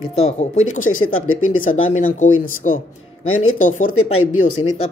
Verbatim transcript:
Ito, pwede ko siya set up depende sa dami ng coins ko. Ngayon ito, forty-five views. Sinit up